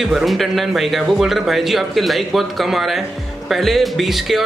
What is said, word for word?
वरुण टंडन भाई का, वो बोल रहे भाई जी आपके लाइक बहुत कम आ रहा है, पहले बीस के और